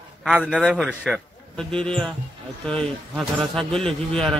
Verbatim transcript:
അതിൻ്റെതായ പരിഷ്കാരം হাজারা ছাগল কি বিয়ার